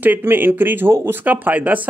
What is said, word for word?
state में increase हो उसका फायदा